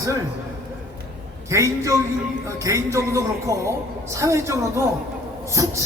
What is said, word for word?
개인적인, 개인적으로도 그렇고 사회적으로도 수치